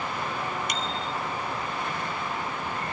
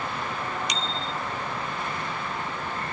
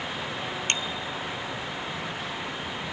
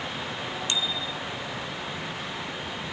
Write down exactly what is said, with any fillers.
(no speech)